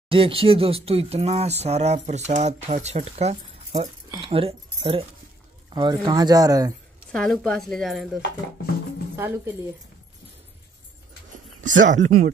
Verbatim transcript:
देखिए दोस्तों, इतना सारा प्रसाद था छठ का। और अरे अरे और कहाँ जा रहा है? सालू पास ले जा रहे हैं दोस्तों, सालू के लिए। सालू